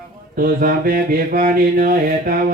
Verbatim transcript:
ตุสัพเพปิปานิโนเอตาว